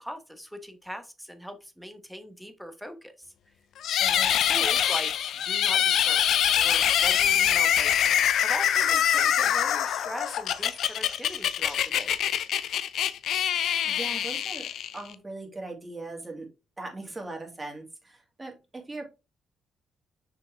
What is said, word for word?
cost of switching tasks and helps maintain deeper focus. And then tools like Do Not Disturb or scheduling notation have also been shown to lower stress and boost productivity throughout the day. Yeah, those are all really good ideas, and that makes a lot of sense. But if you're